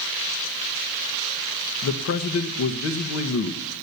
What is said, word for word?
The president was visibly moved.